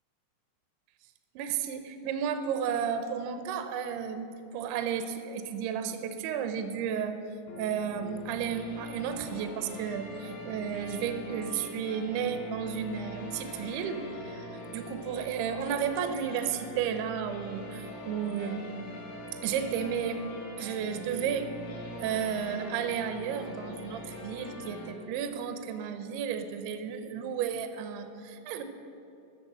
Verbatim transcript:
Merci. Mais moi, pour, euh, pour mon cas, euh, pour aller étu- étudier l'architecture, j'ai dû euh, euh, aller à une autre ville parce que euh, je vais, je suis née dans une euh, petite ville. Du coup, pour, euh, on n'avait pas d'université là où, où j'étais, mais je, je devais euh, aller ailleurs, dans une autre ville qui était plus grande que ma ville, et je devais lu- louer un,